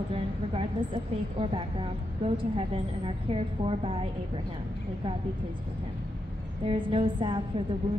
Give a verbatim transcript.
Children, regardless of faith or background, go to heaven and are cared for by Abraham. May God be pleased with him. There is no salve for the wound